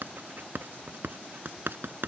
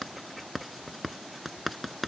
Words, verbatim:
(no speech)